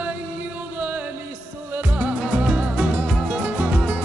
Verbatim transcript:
(no speech)